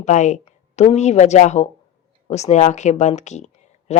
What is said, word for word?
पाए, तुम ही वजह हो। उसने आंखें बंद की।